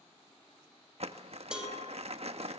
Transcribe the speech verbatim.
(no speech)